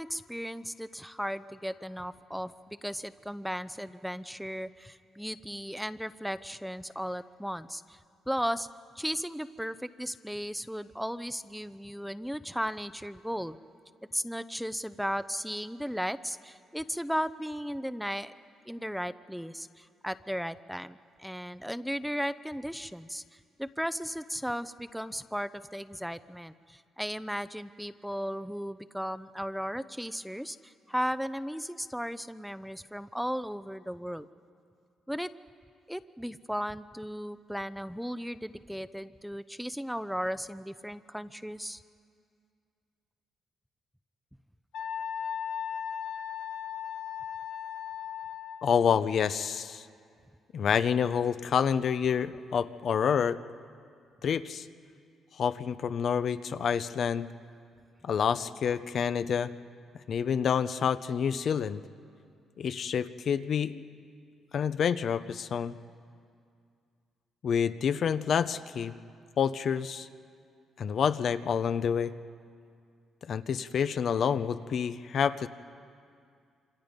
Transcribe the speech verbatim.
Experience that's hard to get enough of because it combines adventure, beauty, and reflections all at once. Plus, chasing the perfect displays would always give you a new challenge or goal. It's not just about seeing the lights, it's about being in the night in the right place at the right time and under the right conditions. The process itself becomes part of the excitement. I imagine people who become aurora chasers have an amazing stories and memories from all over the world. Would it it be fun to plan a whole year dedicated to chasing auroras in different countries? Oh wow, yes. Imagine a whole calendar year of aurora trips, hopping from Norway to Iceland, Alaska, Canada, and even down south to New Zealand. Each trip could be an adventure of its own, with different landscape, cultures, and wildlife along the way. The anticipation alone would be half the